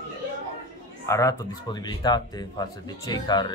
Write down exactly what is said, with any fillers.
arată disponibilitate față de cei care